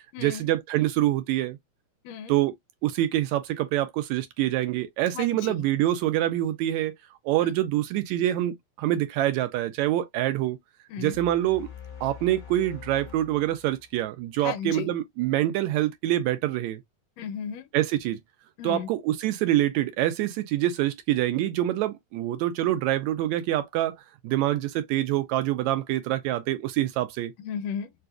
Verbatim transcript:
जैसे हुँ, जब ठंड शुरू होती है, हुँ। तो उसी के हिसाब से कपड़े आपको सजेस्ट किए जाएँगे। ऐसे हाँ ही मतलब जी। वीडियोज़ वगैरह भी होती है और जो दूसरी चीज़ें हम हमें दिखाया जाता है, चाहे वो ऐड हो। हुँ। जैसे मान लो आपने कोई ड्राई फ्रूट वगैरह सर्च किया, जो हाँ आपके जी। मतलब मेंटल हेल्थ के लिए बेटर रहे, हुँ, हुँ, हुँ। ऐसी चीज़। तो हुँ, आपको उसी से रिलेटेड ऐसी-ऐसी चीज़ें सजेस्ट की जाएँगी जो मतलब वो तो चलो ड्राई फ्रूट हो गया कि आपका दिमाग जैसे तेज हो, काजू बादाम कई तरह के आते हैं उसी हिसाब से। हुँ, हुँ।